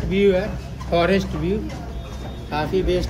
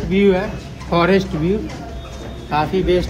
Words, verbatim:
View है, forest view काफी best.